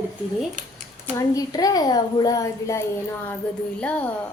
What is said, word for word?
ಇಡ್ತೀನಿ. ಒಣಗಿಟ್ರೆ ಹುಳ ಗಿಳ ಏನೋ ಆಗೋದು ಇಲ್ಲ.